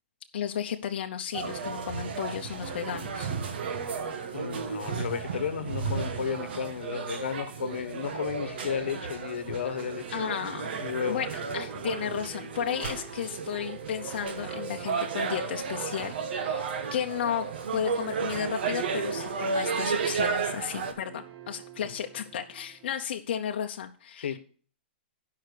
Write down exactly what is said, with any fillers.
Los vegetarianos sí, los que no comen pollo son los veganos. No, los vegetarianos no comen pollo ni carne, los veganos comen, no comen ni siquiera leche ni derivados de la leche, Ah, ni huevo. bueno, ah, tiene razón. Por ahí es que estoy pensando en la gente con dieta especial, que no puede comer comida rápida, pero sí todas estas opciones, así, perdón, o sea, flashé total. No, sí, tiene razón. Sí,